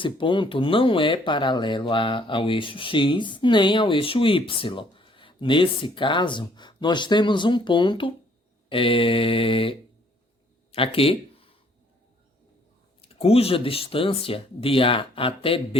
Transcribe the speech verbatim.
Esse ponto não é paralelo a, ao eixo X, nem ao eixo Y. Nesse caso, nós temos um ponto é, aqui, cuja distância de A até B